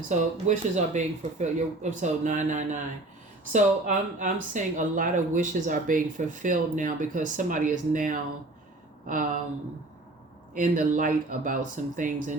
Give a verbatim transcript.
So wishes are being fulfilled. Your episode nine nine nine. So I'm I'm saying a lot of wishes are being fulfilled now because somebody is now um, in the light about some things and